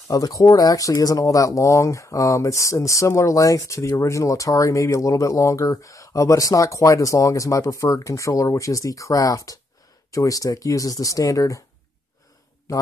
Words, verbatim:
Uh, the cord actually isn't all that long. Um, it's in similar length to the original Atari, maybe a little bit longer, uh, but it's not quite as long as my preferred controller, which is the Craft joystick. It uses the standard